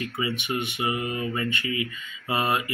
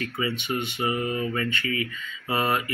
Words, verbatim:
sequences uh, when she uh,